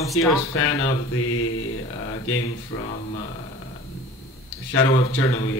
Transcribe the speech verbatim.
He was a fan of the uh, game from uh, Shadow of Chernobyl.